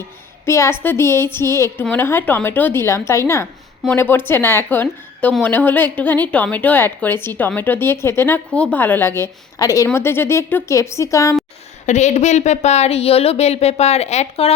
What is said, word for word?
পেঁয়াজ তো দিয়েইছি, একটু মনে হয় টমেটোও দিলাম, তাই না? মনে পড়ছে না এখন, তো মনে হলো একটুখানি টমেটো অ্যাড করেছি। টমেটো দিয়ে খেতে না খুব ভালো লাগে। আর এর মধ্যে যদি একটু capsicum, red bell paper, yellow bell paper add করা